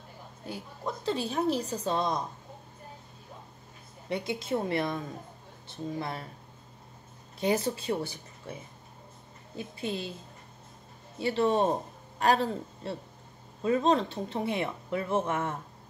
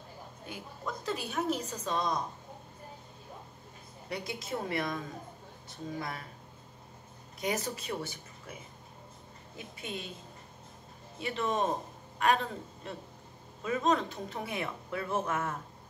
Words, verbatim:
이 꽃들이 향이 있어서 몇 개 키우면 정말 계속 키우고 싶을 거예요. 잎이 얘도 알은 볼보는 통통해요. 볼보가